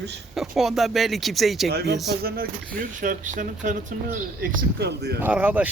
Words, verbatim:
Onda belli kimseyi çekmiyoruz. Hayvan pazarına gitmiyor. Şarkışların tanıtımı eksik kaldı yani. Arkadaş